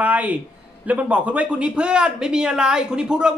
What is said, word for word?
ไปแล้วมันบอกคนไว้คนนี้เพื่อนไม่มีอะไรคนนี้ผู้ร่วม